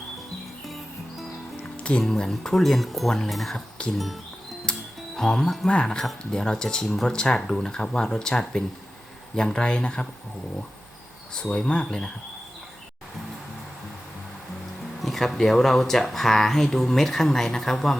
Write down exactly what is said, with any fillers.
กลิ่นเหมือนทุเรียนกวนเลยนะครับกลิ่นหอมมากๆนะครับเดี๋ยวเราจะชิมรสชาติดูนะครับว่ารสชาติเป็นอย่างไรนะครับโอ้โหสวยมากเลยนะครับนี่ครับเดี๋ยวเราจะผ่าให้ดูเม็ดข้างในนะครับว่า